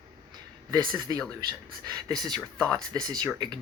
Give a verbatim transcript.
This is the illusions. This is your thoughts. This is your ignorance.